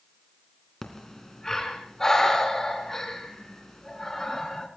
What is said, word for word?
(no speech)